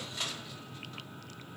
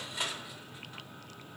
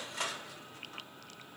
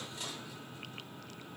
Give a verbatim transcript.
(no speech)